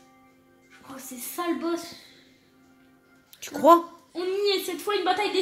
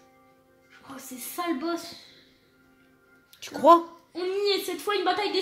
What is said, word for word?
Oh, c'est ça le boss. Tu crois? On y est, cette fois une bataille des